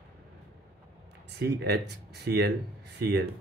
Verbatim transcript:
C H C l C l